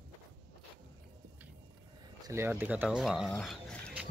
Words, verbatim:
चलिए और दिखाता हूँ।